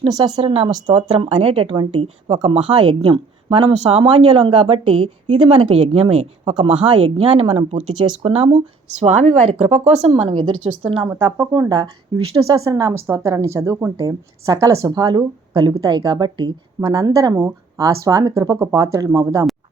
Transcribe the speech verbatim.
విష్ణు సహస్రనామ స్తోత్రం అనేటటువంటి ఒక మహాయజ్ఞం. మనము సామాన్యులం కాబట్టి ఇది మనకు యజ్ఞమే. ఒక మహాయజ్ఞాన్ని మనం పూర్తి చేసుకున్నాము. స్వామివారి కృప కోసం మనం ఎదురు చూస్తున్నాము. తప్పకుండా విష్ణు సహస్రనామ స్తోత్రాన్ని చదువుకుంటే సకల శుభాలు కలుగుతాయి. కాబట్టి మనందరము ఆ స్వామి కృపకు పాత్రలు అవుదాము.